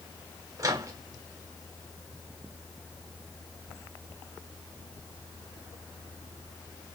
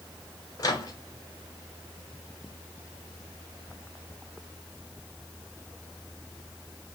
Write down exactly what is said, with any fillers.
(no speech)